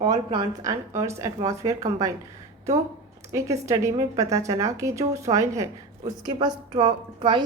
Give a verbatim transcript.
All plants and earth's atmosphere combine. तो एक study में पता चला कि जो सॉइल है उसके पास ट्वाइस